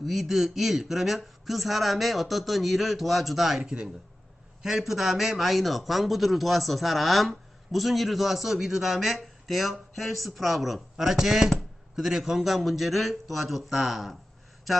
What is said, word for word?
with 일. 그러면 그 사람의 어떤 일을 도와주다 이렇게 된 거예요. help 다음에 마이너 광부들을 도왔어. 사람 무슨 일을 도왔어? with 다음에 their health problem. 알았지? 그들의 건강 문제를 도와줬다. 자,